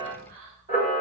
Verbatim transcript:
(no speech)